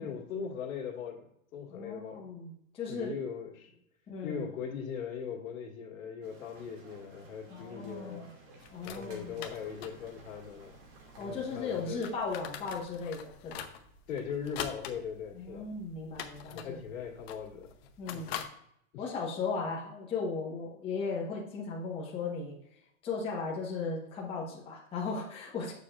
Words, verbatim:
那种综合类的报纸，综合类的报纸，哦，就就是又是有是又有嗯国际新闻，又有国内新闻，又有当地的新闻，还有体育新闻，然后每周哦还有一些专刊等等。哦，就是这种日报、晚报之类的，对吧？对，就是日报，对对对，是的。嗯，明白明白。我还挺愿意看报纸的。嗯，我小时候还好，就我我爷爷会经常跟我说，你坐下来就是看报纸吧，然后我就